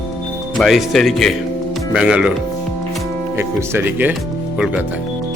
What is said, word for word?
বাইশ তারিখে ব্যাঙ্গালোর, একুশ তারিখে কলকাতায়।